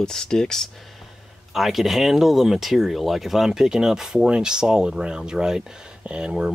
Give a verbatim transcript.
with sticks, I could handle the material. Like if I'm picking up four inch solid rounds, right, and we're